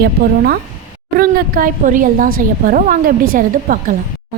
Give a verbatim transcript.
செய்ய போகிறோன்னா முருங்கைக்காய் பொரியல் தான் செய்ய போகிறோம். வாங்க எப்படி செய்கிறது பார்க்கலாம்.